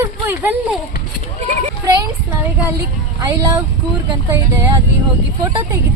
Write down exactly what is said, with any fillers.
friends ನಾವೀಗ ಅಲ್ಲಿ I love Coorg ಅಂತ ಇದೆ, ಅಲ್ಲಿ ಹೋಗಿ ಫೋಟೋ ತೆಗಿ